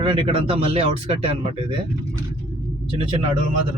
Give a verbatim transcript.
చూడండి ఇక్కడంతా మళ్ళీ అవుట్స్కట్ అనమాట. ఇది చిన్న చిన్న అడవులు మాత్రం